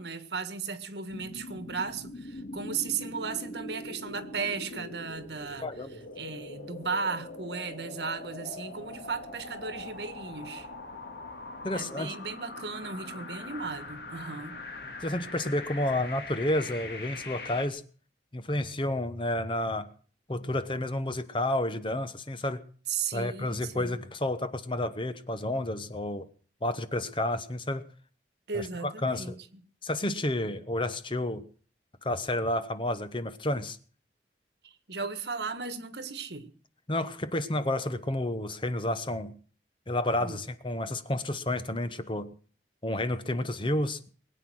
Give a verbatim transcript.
né? Fazem certos movimentos com o braço, como se simulassem também a questão da pesca, da, da, é, do barco, é, das águas, assim, como de fato pescadores ribeirinhos. É Interessante. bem, bem bacana, um ritmo bem animado. Aham. Interessante perceber como a natureza, vivências locais influenciam, né, na cultura até mesmo musical e de dança, assim, sabe? Para Sim, reproduzir coisa que o sim. pessoal está acostumado a ver, tipo as ondas ou o ato de pescar, assim, sabe? Eu acho bem bacana. Você Exatamente. você assiste ou já assistiu aquela série lá famosa, Game of Thrones? Já ouvi falar, mas nunca assisti. Não, eu fiquei pensando agora sobre como os reinos lá são elaborados, assim, com essas construções também, tipo, um reino que tem muitos rios,